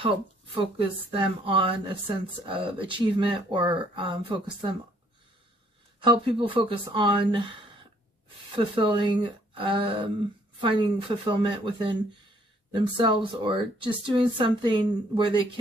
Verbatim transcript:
help focus them on a sense of achievement, or um, focus them, help people focus on fulfilling, um, finding fulfillment within themselves, or just doing something where they can